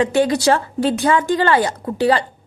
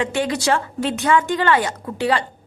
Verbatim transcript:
പ്രത്യേകിച്ച് വിദ്യാർത്ഥികളായ കുട്ടികൾ.